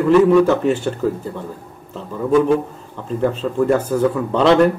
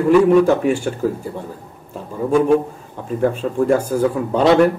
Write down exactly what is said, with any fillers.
হলেই মূলত আপনি স্টার্ট করে দিতে পারবেন। তারপরে বলবো আপনি ব্যবসার পুঁজি আস্তে আস্তে যখন বাড়াবেন